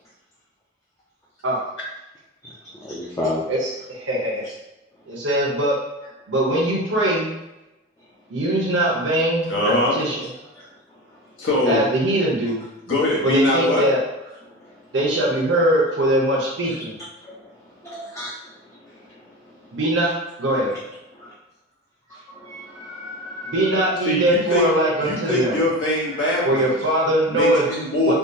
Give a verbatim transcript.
Oh, you follow? It's, it says, but but when you pray, use not vain uh-huh. repetition, so as the heathen do. Go ahead. For they think what? that they shall be heard for their much speaking. Be not. Go ahead. Be not so ye therefore like unto them, for your Father knoweth what